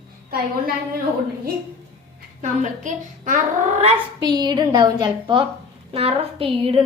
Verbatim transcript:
കൈകൊണ്ട് അങ്ങനെ ഓടണമെങ്കിൽ നമ്മൾക്ക് നിറയെ സ്പീഡ് ഉണ്ടാവും. ചിലപ്പോൾ നിറയെ സ്പീഡ്